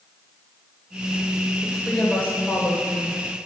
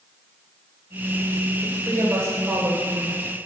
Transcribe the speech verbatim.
The three of us followed him.